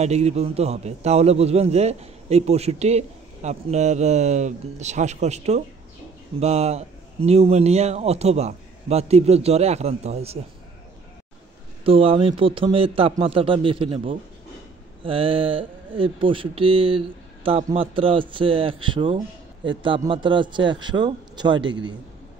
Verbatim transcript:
Degree পর্যন্ত হবে, তাহলে বুঝবেন যে এই পশুটি আপনার শ্বাসকষ্ট বা নিউমোনিয়া অথবা বা তীব্র জ্বরে আক্রান্ত হয়েছে। তো আমি প্রথমে তাপমাত্রাটা মেপে নেব। এই পশুটির তাপমাত্রা হচ্ছে একশো এই তাপমাত্রা হচ্ছে একশো ছয় ডিগ্রি।